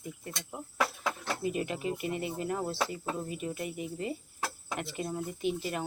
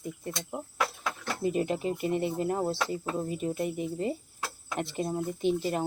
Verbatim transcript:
দেখতে থাকো, ভিডিওটা কেউ টেনে দেখবে না, অবশ্যই পুরো ভিডিওটাই দেখবে। আজকের আমাদের তিনটে রাউন্ড